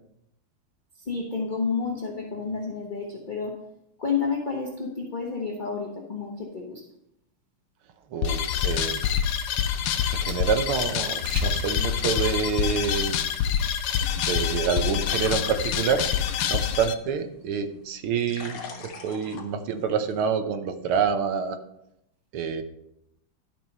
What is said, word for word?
Sí, tengo muchas recomendaciones de hecho, pero cuéntame cuál es tu tipo de serie favorita, como que te gusta. Uf, eh, en general no, no soy mucho de, de algún género en particular, no obstante, eh, sí estoy más bien relacionado con los dramas, eh,